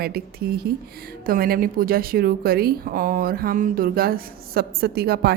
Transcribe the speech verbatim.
Automatic थी ही। तो मैंने अपनी पूजा शुरू करी और हम दुर्गा सप्तशती का पाठ